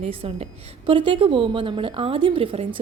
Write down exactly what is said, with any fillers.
ദിവസമുണ്ട്. പുറത്തേക്ക് പോകുമ്പോൾ നമ്മൾ ആദ്യം പ്രിഫറൻസ്